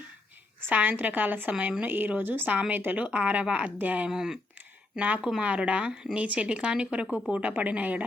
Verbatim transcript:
సాయంత్రకాల సమయంలో ఈరోజు సామెతలు ఆరవ అధ్యాయము. నా కుమారుడా, నీ చెలికాని కొరకు పూటపడిన ఎడ